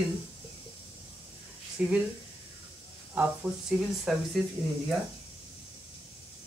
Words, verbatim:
civil आपको civil services in India